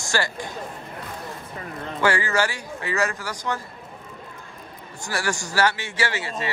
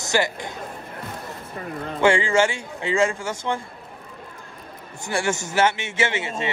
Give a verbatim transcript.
Sick. Wait, are you ready? Are you ready for this one? It's, this is not me giving it to you.